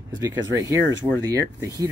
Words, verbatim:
is because right here is where the air, the heater